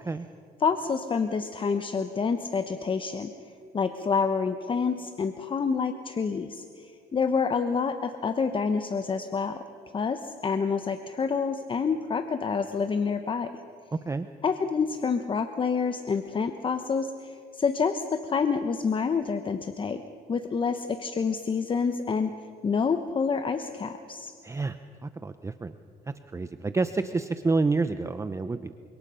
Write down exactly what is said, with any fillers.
Okay. Fossils from this time show dense vegetation, like flowering plants and palm-like trees. There were a lot of other dinosaurs as well, plus animals like turtles and crocodiles living nearby. Okay. Evidence from rock layers and plant fossils suggests the climate was milder than today, with less extreme seasons and no polar ice caps. Man, talk about different. That's crazy. But I guess sixty-six million years ago, I mean, it would be